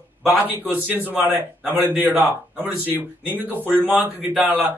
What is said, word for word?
ബാക്കി ക്വസ്റ്റ്യൻസുമാണ് നമ്മൾ എന്ത് ചെയ്യടാ നമ്മൾ ചെയ്യും. നിങ്ങൾക്ക് ഫുൾ മാർക്ക് കിട്ടാനുള്ള